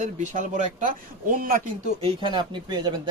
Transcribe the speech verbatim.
বিশাল বড় একটা ওন্না কিন্তু এইখানে আপনি পেয়ে যাবেন।